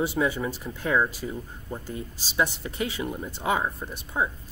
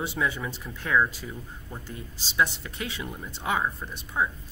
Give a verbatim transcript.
those measurements compare to what the specification limits are for this part.